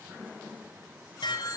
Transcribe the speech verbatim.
(no speech)